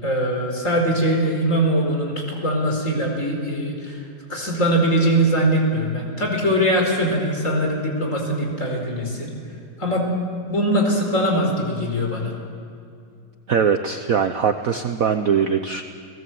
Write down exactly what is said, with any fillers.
Eee, sadece, eee, İmamoğlu'nun tutuklanmasıyla bir, eee, kısıtlanabileceğini zannetmiyorum ben. Tabii ki o reaksiyon, hani, insanların diplomasının iptal edilmesi ama bununla kısıtlanamaz gibi geliyor bana. Evet, yani haklısın, ben de öyle düşünüyorum.